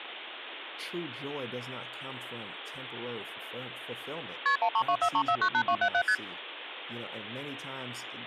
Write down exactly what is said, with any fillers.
True joy does not come from temporary fulfill fulfillment. God sees what we do not see. You know, and many times